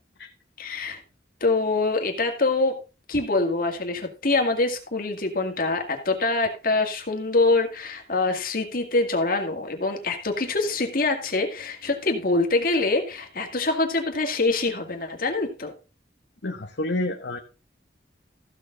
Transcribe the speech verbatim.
তো এটা তো কি বলবো, আসলে সত্যি আমাদের স্কুল জীবনটা এতটা একটা সুন্দর আহ, স্মৃতিতে জড়ানো, এবং এত কিছু স্মৃতি আছে, সত্যি বলতে গেলে এত সহজে বোধহয় শেষই হবে না, জানেন তো। না আসলে